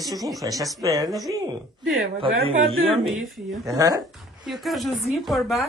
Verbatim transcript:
Filho, fecha as pernas, filho. Deu, agora pode dormir, filho. Uhum. E o cajuzinho por baixo.